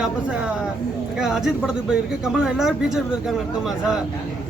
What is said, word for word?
அப்போ சார் அஜித் படத்துக்கு போயிருக்கு, கமல் எல்லாரும் பிஜேபி இருக்காங்க அர்த்தமா சார்?